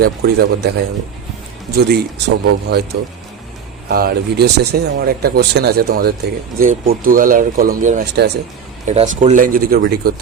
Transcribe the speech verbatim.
Rap করি, তারপর দেখা যাবে যদি সম্ভব হয় তো। আর ভিডিও শেষে আমার একটা কোশ্চেন আছে তোমাদের থেকে, যে পর্তুগাল আর কলম্বিয়ার ম্যাচটা আছে, এটা স্কোর লাইন যদি কেউ প্রেডিক্ট করতে